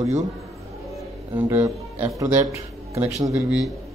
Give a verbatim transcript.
module, and uh, after that connections will be